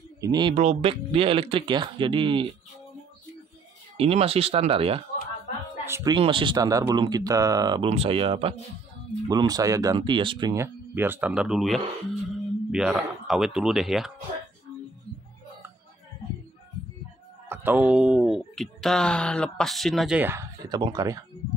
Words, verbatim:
Ini blowback dia elektrik ya, jadi ini masih standar ya. Spring masih standar, belum kita belum saya apa? Belum saya ganti ya springnya, biar standar dulu ya. Biar awet dulu deh ya. Atau kita lepasin aja ya, kita bongkar ya.